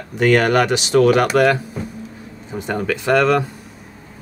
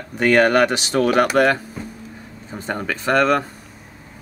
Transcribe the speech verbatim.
The uh, ladder stored up there. Comes down a bit further.